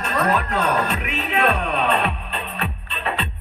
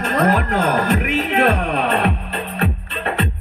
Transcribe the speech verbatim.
Honor Ringa.